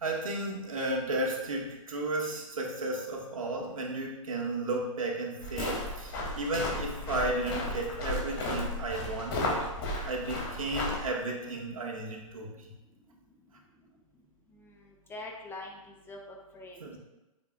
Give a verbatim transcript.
I think uh, that's the truest success of all when you can look back and say, even if I didn't get everything I wanted, I became everything I needed to be. Hmm, that line deserves a frame.